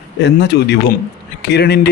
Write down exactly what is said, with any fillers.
എന്ന ചോദ്യവും കിരണിൻ്റെ